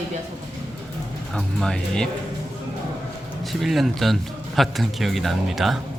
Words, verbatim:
악마의 십일 년 전 봤던 기억이 납니다.